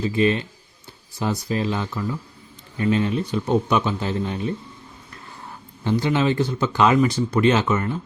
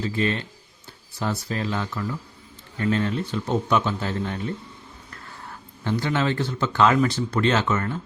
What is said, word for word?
ಜೀರಿಗೆ ಸಾಸಿವೆ ಎಲ್ಲ ಹಾಕ್ಕೊಂಡು ಎಣ್ಣೆಯಲ್ಲಿ ಸ್ವಲ್ಪ ಉಪ್ಪು ಹಾಕ್ಕೊತಾ ಇದ್ದೀನಿ ನಾನಿಲ್ಲಿ. ನಂತರ ನಾವದಕ್ಕೆ ಸ್ವಲ್ಪ ಕಾಳು ಮೆಣಸಿನ ಪುಡಿ ಹಾಕೊಳ್ಳೋಣ.